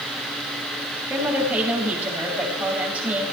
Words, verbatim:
Grandmother paid no heed to her, but called out to me,